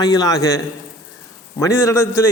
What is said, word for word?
வாயிலாக மனிதனிடத்தில்